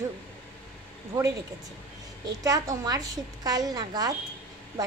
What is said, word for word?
ভরে রেখেছি। এটা তোমার শীতকাল নাগাদ বা